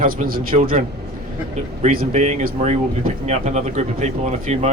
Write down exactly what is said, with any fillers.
husbands and children. The reason being is Marie will be picking up another group of people in a few moments.